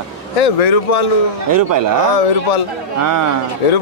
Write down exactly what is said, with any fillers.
వెయ్యి రూపాయలు వెయ్యి రూపాయల వెయ్యి రూపాయలు వెయ్యి